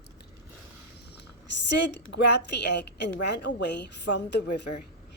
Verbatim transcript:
Sid grabbed the egg and ran away from the river.